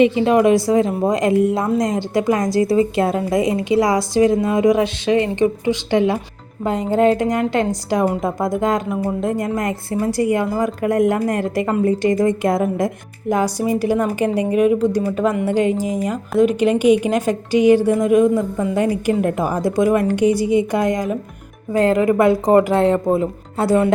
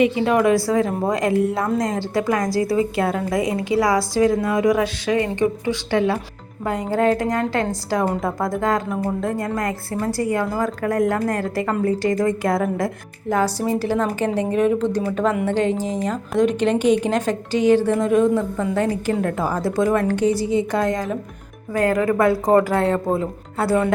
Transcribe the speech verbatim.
കേക്കിൻ്റെ ഓർഡേഴ്സ് വരുമ്പോൾ എല്ലാം നേരത്തെ പ്ലാൻ ചെയ്ത് വെക്കാറുണ്ട്. എനിക്ക് ലാസ്റ്റ് വരുന്ന ഒരു റഷ് എനിക്ക് ഒട്ടും ഇഷ്ടമല്ല. ഭയങ്കരമായിട്ട് ഞാൻ ടെൻസ്ഡ് ആവും കേട്ടോ. അപ്പോൾ അത് കാരണം കൊണ്ട് ഞാൻ മാക്സിമം ചെയ്യാവുന്ന വർക്കുകളെല്ലാം നേരത്തെ കംപ്ലീറ്റ് ചെയ്ത് വെക്കാറുണ്ട്. ലാസ്റ്റ് മിനിറ്റിൽ നമുക്ക് എന്തെങ്കിലും ഒരു ബുദ്ധിമുട്ട് വന്നു കഴിഞ്ഞ് കഴിഞ്ഞാൽ അതൊരിക്കലും കേക്കിനെ എഫക്റ്റ് ചെയ്യരുതെന്നൊരു നിർബന്ധം എനിക്കുണ്ട് കേട്ടോ. അതിപ്പോൾ ഒരു വൺ കെ ജി കേക്ക് ആയാലും വേറൊരു ബൾക്ക് ഓർഡർ ആയാൽ പോലും. അതുകൊണ്ട്